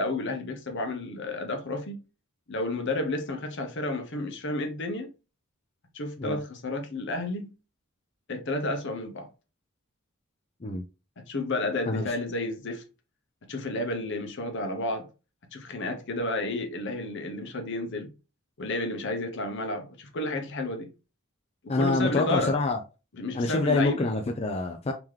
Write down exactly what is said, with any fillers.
قوي الاهلي بيكسب وعامل اداء خرافي، لو المدرب لسه ما خدش على الفرقه وما فهم مش فاهم ايه الدنيا، هتشوف ثلاث مم. خسارات للاهلي الثلاثه اسوأ من بعض. مم. هتشوف بقى الاداء انا الدفاعي اللي ش... زي الزفت، هتشوف اللعيبه اللي مش واخده على بعض، هتشوف خناقات كده بقى ايه، اللي هي اللي اللي مش راضي ينزل، واللاعب اللي مش عايز يطلع من الملعب، هتشوف كل الحاجات الحلوه دي، وكله انا بسبب متوقع الاداره، بصراحه. مش انا بسبب شايف الاهلي ممكن اللعيبه. على فكره ف...